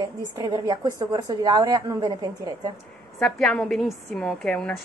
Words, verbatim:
di iscrivervi a questo corso di laurea non ve ne pentirete. Sappiamo benissimo che è una